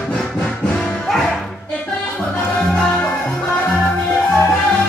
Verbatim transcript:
(no speech)